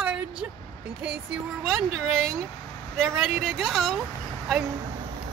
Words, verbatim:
In case you were wondering, they're ready to go. I'm